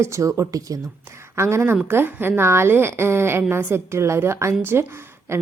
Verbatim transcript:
വെച്ച് ഒട്ടിക്കുന്നു. അങ്ങനെ നമുക്ക് നാല് എണ്ണ സെറ്റുള്ള ഒരു അഞ്ച്